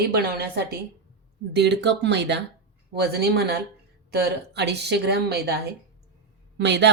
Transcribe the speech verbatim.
बनवण्यासाठी दीड कप मैदा, वजनी म्हणाल तर अडीचशे ग्रॅम मैदा आहे. मैदा